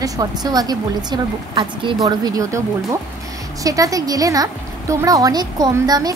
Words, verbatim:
শর্টসেও আগে বলেছি, এবার আজকে বড় ভিডিওতেও বলবো। সেটাতে গেলে না তোমরা অনেক কম দামে